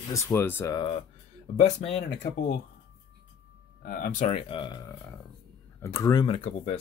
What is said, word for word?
This was uh, a best man and a couple, uh, I'm sorry, uh, a groom and a couple best